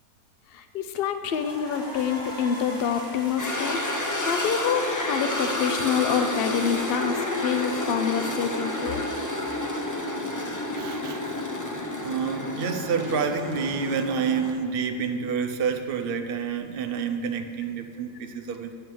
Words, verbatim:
It's like training your brain to enter the optimal state. Have you ever had a professional or academic task where you found yourself improved? Um, yes, surprisingly, when I am deep into a research project and, and I am connecting different pieces of it